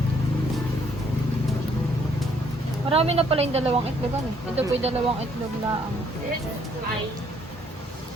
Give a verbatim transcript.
Marami na pala yung dalawang itlogan eh. Ito po yung dalawang itlog lang.